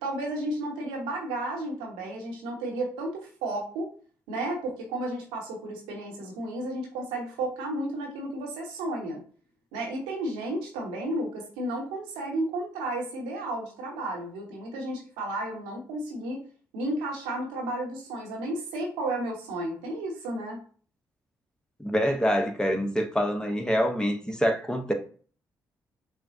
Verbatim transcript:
talvez a gente não teria bagagem também, a gente não teria tanto foco, né? Porque como a gente passou por experiências ruins, a gente consegue focar muito naquilo que você sonha, né? E tem gente também, Lucas, que não consegue encontrar esse ideal de trabalho, viu? Tem muita gente que fala, ah, eu não consegui me encaixar no trabalho dos sonhos, eu nem sei qual é o meu sonho. Tem isso, né? Verdade, Karine, você falando aí, realmente isso acontece.